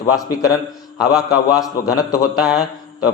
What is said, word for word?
वाष्पीकरण हवा का वाष्प घनत्व होता है। तो